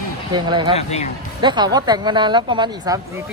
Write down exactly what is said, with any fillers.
เพลงอะไรครับได้ข่าวว่าแต่งมานานแล้วประมาณอีกสามสี่ปี